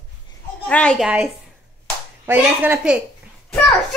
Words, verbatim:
Alright guys. What are you guys gonna pick?